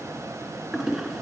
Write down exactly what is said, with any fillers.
(no speech)